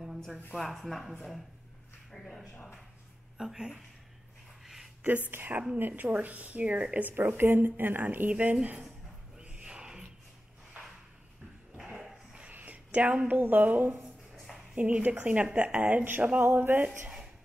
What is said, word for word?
The ones are glass and that one's a regular shelf. Okay. This cabinet drawer here is broken and uneven. Down below, you need to clean up the edge of all of it.